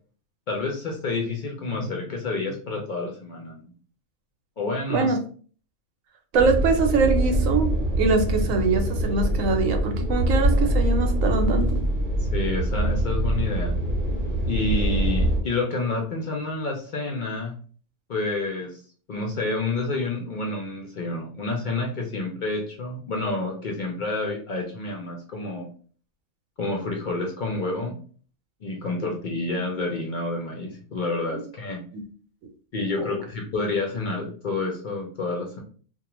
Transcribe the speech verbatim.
Tal vez esté difícil como hacer quesadillas para toda la semana, ¿no? O bueno, no sé. Bueno, tal vez puedes hacer el guiso y las quesadillas hacerlas cada día, porque como quieran las quesadillas no se tardan tanto. Sí, esa, esa es buena idea. Y, y lo que andaba pensando en la cena, pues, pues no sé, un desayuno, bueno, un desayuno, una cena que siempre he hecho, bueno, que siempre ha, ha hecho mi mamá es como, como frijoles con huevo y con tortillas de harina o de maíz. Y pues la verdad es que sí, yo creo que sí podría cenar todo eso toda la semana.